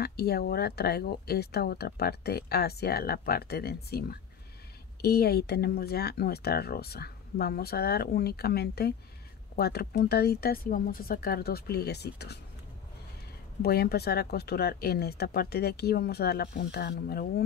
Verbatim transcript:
y ahora traigo esta otra parte hacia la parte de encima y ahí tenemos ya nuestra rosa. Vamos a dar únicamente cuatro puntaditas y vamos a sacar dos plieguecitos. Voy a empezar a costurar en esta parte de aquí. Vamos a dar la puntada número uno,